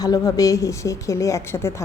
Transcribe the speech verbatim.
ভালোভাবে হেসে খেলে একসাথে থাকা।